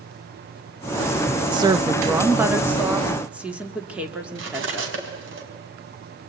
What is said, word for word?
Serve with drawn butter sauce, seasoned with capers and ketchup.